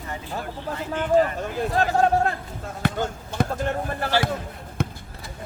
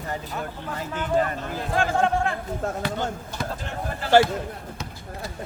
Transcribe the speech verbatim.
Makapagpaglaro man lang.